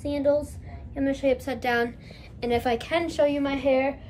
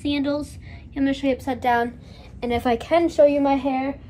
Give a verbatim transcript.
sandals. I'm gonna show you upside down. And if I can show you my hair,